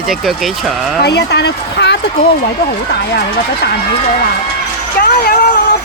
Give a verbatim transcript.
隻腳幾長。係啊，但係跨得嗰個位都好大啊！你覺得彈起咗啦？加油啊！